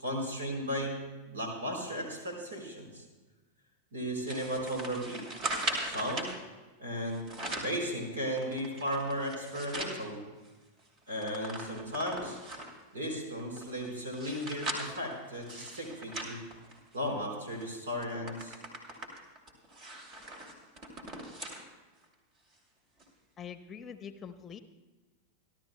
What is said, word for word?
constrained by blockbuster expectations. The cinematography, sound, and pacing can be far more experimental, and sometimes these films leave a lingering effect that stick with you long after the story ends. I agree with you completely.